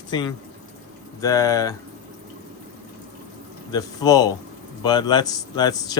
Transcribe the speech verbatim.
the the flow, but let's let's check.